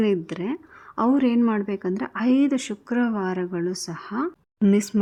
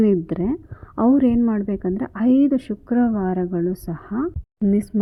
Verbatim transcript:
ಇದ್ದರೆ ಅವ್ರು ಏನು ಮಾಡಬೇಕಂದ್ರೆ ಐದು ಶುಕ್ರವಾರಗಳು ಸಹ ಮಿಸ್